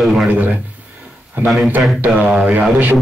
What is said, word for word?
ಮಾಡಿದ್ದಾರೆ. ನಾನು ಇನ್ಫ್ಯಾಕ್ಟ್ ಯಾವುದೇ